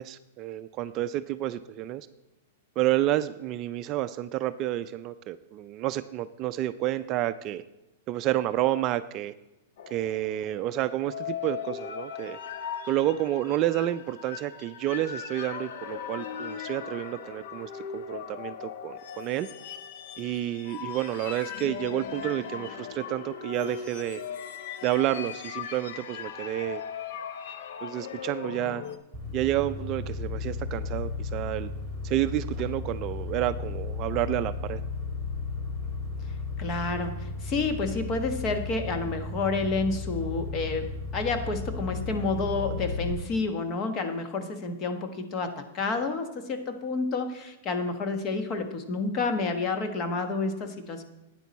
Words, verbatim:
en cuanto a este tipo de situaciones, pero él las minimiza bastante rápido diciendo que no se, no, no se dio cuenta, que, que pues era una broma, que, que, o sea, como este tipo de cosas, ¿no? Que, que luego como no les da la importancia que yo les estoy dando y por lo cual me estoy atreviendo a tener como este confrontamiento con, con él. Y, y bueno, la verdad es que llegó el punto en el que me frustré tanto que ya dejé de, de hablarlos y simplemente pues me quedé pues escuchando. Ya, ya llegado a un punto en el que se me hacía hasta cansado quizá el seguir discutiendo cuando era como hablarle a la pared. Claro, sí, pues sí puede ser que a lo mejor él en su eh, haya puesto como este modo defensivo, ¿no? Que a lo mejor se sentía un poquito atacado hasta cierto punto, que a lo mejor decía, híjole, pues nunca me había reclamado esta situación